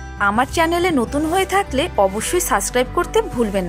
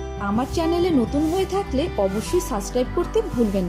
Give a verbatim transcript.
আমার চ্যানেলে নতুন হয়ে থাকলে অবশ্যই সাবস্ক্রাইব করতে ভুলবেন না।